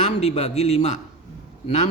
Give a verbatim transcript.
enam dibagi lima. enam